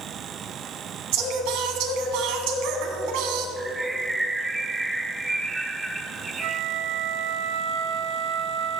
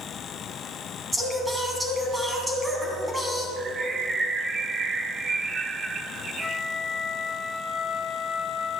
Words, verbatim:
(no speech)